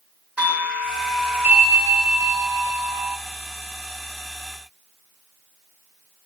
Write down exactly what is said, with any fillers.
(no speech)